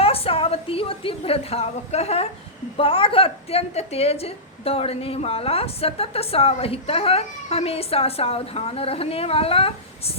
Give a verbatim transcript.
सावतीव तीव्र धावक है, बाघ अत्यंत तेज दौड़ने वाला, सतत सावहित हमेशा सावधान रहने वाला,